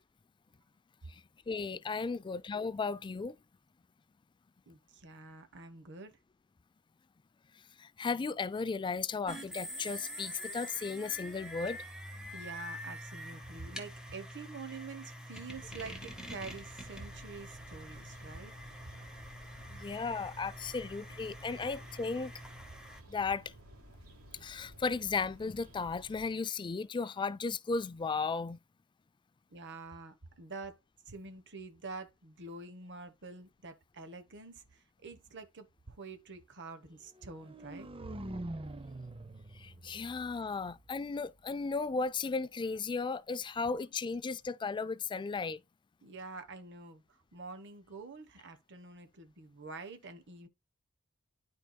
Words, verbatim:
Hey, I am good. How about you? Yeah, I'm good. Have you ever realized how architecture speaks without saying a single word? Yeah, absolutely. Like every monument feels like it carries century stories, right? Yeah, absolutely. And I think that, for example, the Taj Mahal, you see it, your heart just goes, wow. Yeah, that symmetry, that glowing marble, that elegance, it's like a poetry carved in stone, right? Yeah, and no, and know what's even crazier is how it changes the color with sunlight. Yeah, I know. Morning gold, afternoon it will be white, and evening.